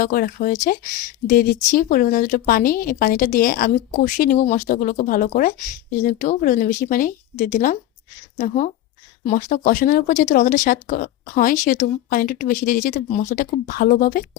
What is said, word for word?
করে রাখা হয়েছে দিয়ে দিচ্ছি পরিমাণ মতো পানি। এই পানিটা দিয়ে আমি কষিয়ে নেব মশলাগুলোকে ভালো করে, এই জন্য একটু পরিমাণে বেশি পানি দিয়ে দিলাম। দেখো মশলা কষানোর উপর যেহেতু রান্নাটা স্বাদ হয় সেহেতু পানিটা একটু বেশি দিয়ে দিচ্ছি, তো মশলাটা খুব ভালোভাবে